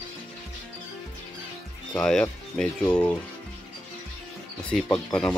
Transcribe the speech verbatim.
Sayang, medyo masipag pa naman